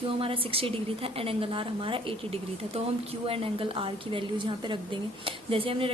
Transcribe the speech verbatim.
Q हमारा sixty degree था and angle are हमारा एटी डिग्री था। तो हम क्यू एंड एंगल आर की वैल्यूज यहाँ पे रख देंगे। जैसे हमने